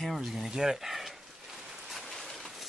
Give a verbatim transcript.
Camera's gonna get it.